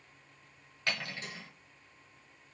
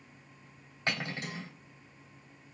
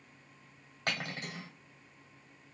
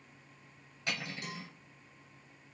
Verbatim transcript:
(no speech)